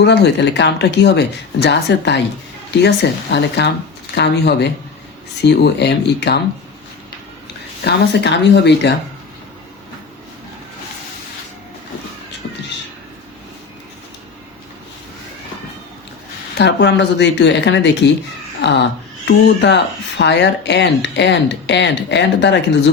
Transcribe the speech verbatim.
Plural হয় তাহলে কামটা কি হবে, যা আছে তাই, ঠিক আছে। তাহলে কাম কামই হবে, সি ও এম ই কাম, কাম আছে কামই হবে এটা। তারপর আমরা যদি একটু এখানে দেখি to the fire and and and and দ্বারা কিন্তু